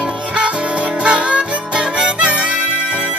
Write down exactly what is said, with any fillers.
(no speech)